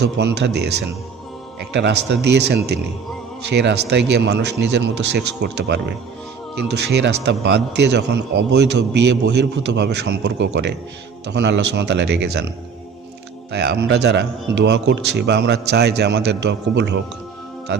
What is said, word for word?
পন্থা দিয়েছেন, একটা রাস্তা দিয়েছেন তিনি। সেই রাস্তায় গিয়ে মানুষ নিজের মতো সেক্স করতে পারবে, কিন্তু সেই রাস্তা বাদ দিয়ে যখন অবৈধ বিয়ে বহির্ভূতভাবে সম্পর্ক করে তখন আল্লাহ সুবহানাহু ওয়া তাআলা রেগে যান। তাই আমরা যারা দোয়া করছি বা আমরা চাই যে আমাদের দোয়া কবুল হোক,